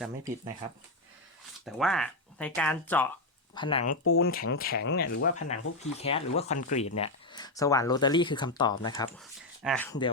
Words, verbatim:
จะไม่ผิดนะครับแต่ว่าในการเจาะผนังปูนแข็งๆเนี่ยหรือว่าผนังพวก พี แคส หรือว่าคอนกรีตเนี่ยสว่านโรตารี่คือคำตอบนะครับอ่ะเดี๋ยว